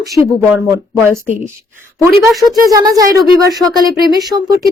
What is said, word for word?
শিবু বর্মন, বয়স তিরিশ। পরিবার সূত্রে জানা যায় রবিবার সকালে প্রেমের সম্পর্কে